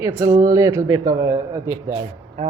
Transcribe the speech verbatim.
It's a little bit of a, a dip there. Uh,